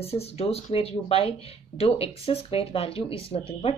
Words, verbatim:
This is dou square u by dou x square value is nothing but